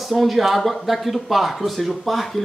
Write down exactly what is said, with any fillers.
de água daqui do parque, ou seja, o parque ele